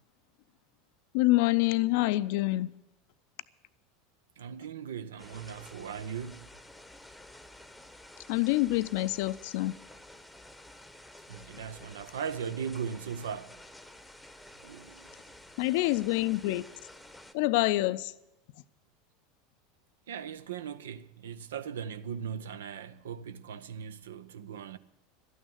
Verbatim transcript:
Good morning. How are you doing? I'm doing great. I'm wonderful. And you? I'm doing great myself too. Okay, that's wonderful. How is your day going so far? My day is going great. What about yours? Yeah, it's going okay. It started on a good note, and I hope it continues to to go on.